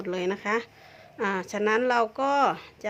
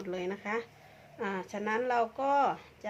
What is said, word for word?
เลยนะคะอ่าฉะนั้นเราก็จะ